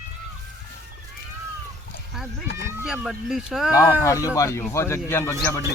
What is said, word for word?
આ ભાઈ જગ્યા બદલી છે. લાવો થાળીઓ બાળીઓ હો જગ્યા બગ્યા બદલી